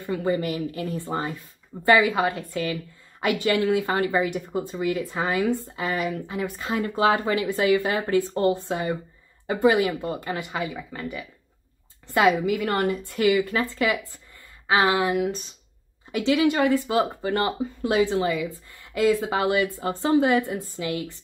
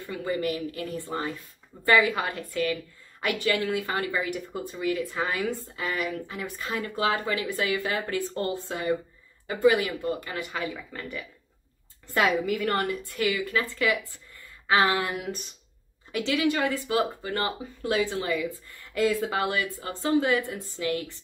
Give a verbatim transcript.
different women in his life. Very hard hitting. I genuinely found it very difficult to read at times, um, and I was kind of glad when it was over, but it's also a brilliant book and I'd highly recommend it. So moving on to Connecticut, and I did enjoy this book, but not loads and loads, is The Ballads of Songbirds and Snakes